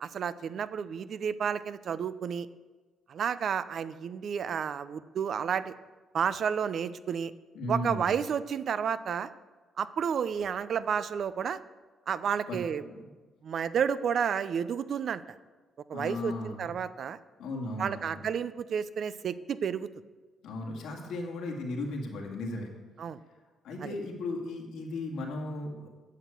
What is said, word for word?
అసలు ఆ చిన్నప్పుడు వీధి దీపాల కింద చదువుకుని, అలాగా ఆయన హిందీ, ఆహ్, ఉర్దూ అలాంటి భాషల్లో నేర్చుకుని, ఒక హ్మ్. వయసొచ్చిన తర్వాత అప్పుడు ఈ ఆంగ్ల భాషలో కూడా ఆహ్, వాళ్ళకి పని మెదడు కూడా ఎదుగుతుందంటారు. ఒక వయసొచ్చిన ఆ! తర్వాత వాళ్ళకి అవునవునవును. ఆకలింపు చేసుకునే శక్తి పెరుగుతుంది. అవును. శాస్త్రీయంగా గూడా ఇది నిరూపించబడింది. నిజమే. అవును. అయితే అది. ఇప్పుడు ఈ ఇది మనం